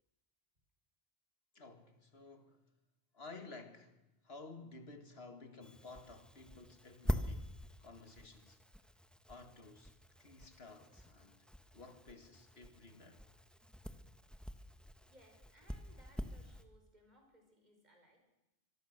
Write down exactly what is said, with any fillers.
Okay, so I like how debates have become part of people's everyday conversations. Autos, tea stalls, and workplaces everywhere. Yes, and that uh, shows democracy is alive.